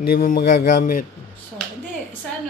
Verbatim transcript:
Hindi mo magagamit. So, hindi, sa ano?